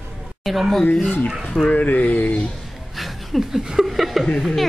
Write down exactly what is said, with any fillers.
Little monkey. Isn't she pretty?